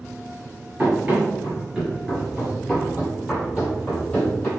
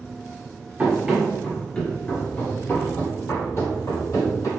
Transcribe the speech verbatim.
(no speech)